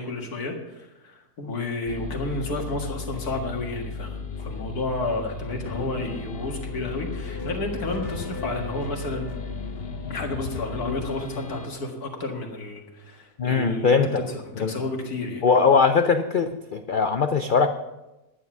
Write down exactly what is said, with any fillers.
كل شويه و- وكمان السواقه في مصر اصلا صعب قوي يعني ف... فالموضوع احتماليه ان هو يبوظ كبيره قوي، غير ان انت كمان بتصرف على ان هو مثلا حاجه بسيطه، لو العربيه اتخبطت فانت هتصرف اكتر من ال... امم اللي انت فهمتك. بتكسب- بتكسبه بكتير يعني. هو هو على فكره فكره عامه الشوارع